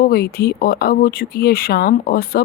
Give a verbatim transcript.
हो गई थी और अब हो चुकी है शाम और सब